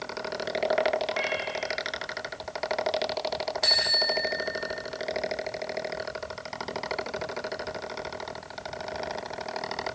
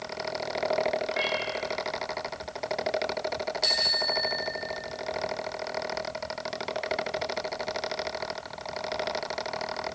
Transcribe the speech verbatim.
(no speech)